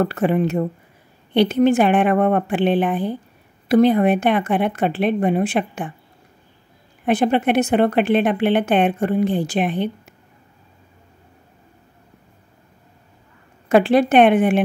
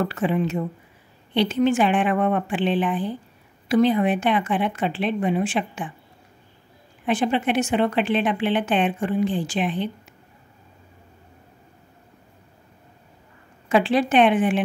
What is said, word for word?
Coat करून घेऊ. इथे मी जाडा रवा वापरलेला आहे. तुम्ही हव्या त्या आकारात कटलेट बनवू शकता. अशा प्रकारे सर्व कटलेट आपल्याला तयार करून घ्यायचे आहेत. कटलेट तयार झाले